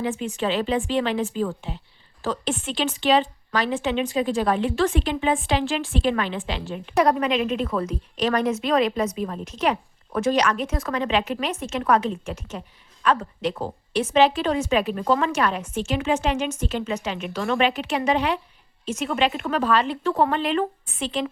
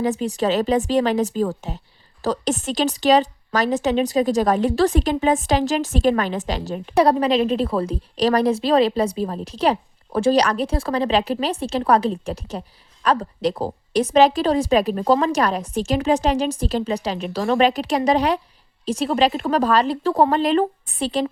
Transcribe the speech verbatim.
Minus B square, ए plus B ए minus B होता है। तो इस secant square minus tangent square की जगह लिख दो सीकेंड प्लस टेंजेंट, सीकेंड माइनस टेंजेंट। जगह भी मैंने आइडेंटिटी खोल दी ए माइनस बी और ए प्लस बी वाली, ठीक है। और जो ये आगे थे उसको मैंने ब्रैकेट में सीकेंड को आगे लिख दिया, ठीक है। अब देखो इस ब्रैकेट और इस ब्रैकेट में कॉमन क्या आ रहा है, सीकेंड प्लस टेंजेंट, सीकेंड प्लस टेंजेंट दोनों ब्रैकेट के अंदर है। इसी को ब्रैकेट को मैं बाहर लिख दूँ, कॉमन ले लूँ, सीकेंड